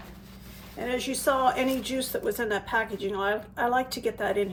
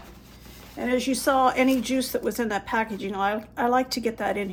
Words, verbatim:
And as you saw, any juice that was in that packaging, I, I like to get that in